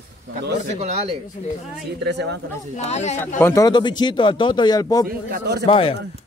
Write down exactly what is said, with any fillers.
catorce con la Ale. Sí, trece bancos necesitamos. Con todos los dos bichitos, al Toto y al Pop. Sí, catorce. Vaya.